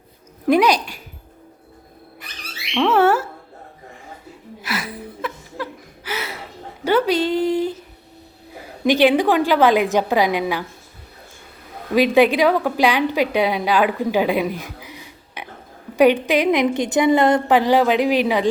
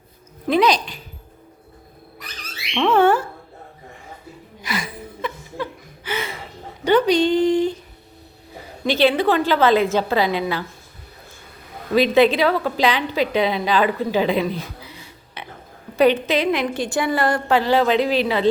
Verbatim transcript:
Nene. Oh. Ruby, నీకెందుకు ఒంట్లో బాగాలేదు చెప్పరా? నిన్న వీటి దగ్గర ఒక ప్లాంట్ పెట్టానండి ఆడుకుంటాడని. పెడితే నేను కిచెన్లో పనిలో పడి వీడిని